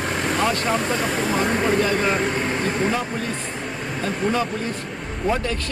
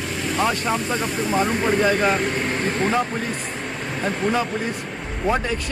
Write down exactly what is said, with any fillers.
आज शाम तक आपको मालूम पड़ जाएगा कि Poona police and Poona police what action